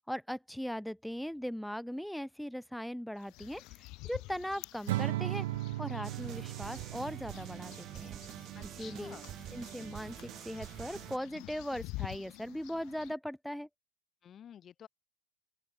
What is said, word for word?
और अच्छी आदतें दिमाग में ऐसी रसायन बढ़ाती हैं जो तनाव कम करते हैं और आत्मविश्वास और ज़्यादा बढ़ा देते हैं। इसीलिए अच्छा। इनसे मानसिक सेहत पर पॉजिटिव और स्थायी असर भी बहुत ज़्यादा पड़ता है। हुँ, ये तो